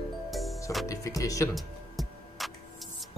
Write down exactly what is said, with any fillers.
certification.